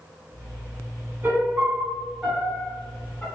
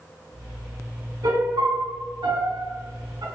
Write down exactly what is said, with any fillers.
(no speech)